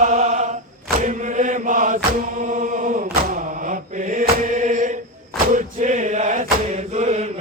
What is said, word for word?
इमरे मासूम पे कुछ ऐसे जुल्म